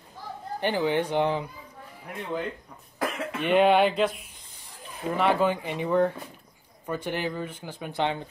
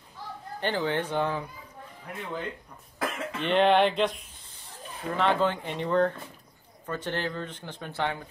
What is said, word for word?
Anyways, um... Anyway... yeah, I guess we're not going anywhere for today. We're just gonna spend time with